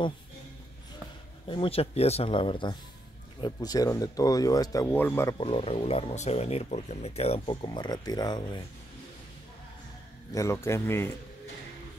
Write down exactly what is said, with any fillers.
Hay muchas piezas, la verdad. Me pusieron de todo. Yo a esta Walmart por lo regular no sé venir porque me queda un poco más retirado de, de lo que es mi,